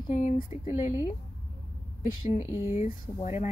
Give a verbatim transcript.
Again, stick to Lily. Question is, what am I